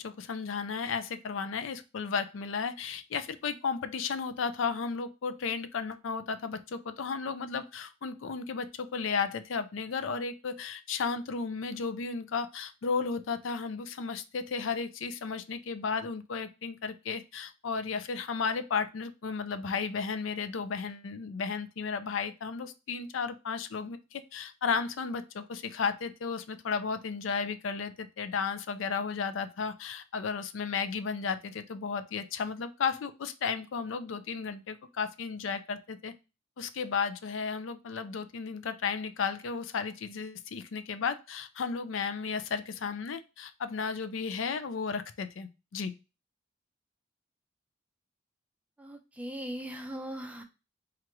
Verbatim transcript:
बच्चों को समझाना है, ऐसे करवाना है, स्कूल वर्क मिला है या फिर कोई कॉम्पिटिशन होता था, हम लोग को ट्रेंड करना होता था बच्चों को, तो हम लोग मतलब उनको उनके बच्चों को ले आते थे अपने घर और एक शांत रूम में जो भी उनका रोल होता था, हम लोग समझते थे, हर एक चीज़ समझने के बाद उनको एक्टिंग करके और या फिर हमारे पार्टनर को मतलब भाई-बहन मेरे दो बहन बहन थी, मेरा भाई था, हम लोग तीन, चार, पाँच लोग मिलके आराम से उन बच्चों को सिखाते थे, उसमें थोड़ा बहुत एन्जॉय भी कर लेते थे, डांस वगैरह हो जाता था। अगर उसमें मैगी बन जाती थी तो बहुत ही अच्छा मतलब काफ़ी उस टाइम को हम लोग दो तीन घंटे को काफ़ी एन्जॉय करते थे। उसके बाद जो है हम लोग मतलब दो तीन दिन का टाइम निकाल के वो सारी चीज़ें सीखने के बाद हम लोग मैम या सर के सामने अपना जो भी है वो रखते थे। जी। ओके। हाँ,